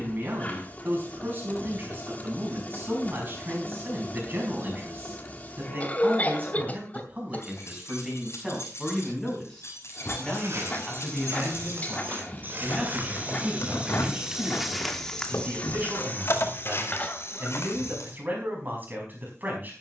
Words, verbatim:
In reality, those personal interests of the moment so much transcend the general interests that they always prevent the public interest from being felt or even noticed. Nine days after the abandonment plot, a messenger completed the planned suicide, and the official announced that it had news of the surrender of Moscow to the French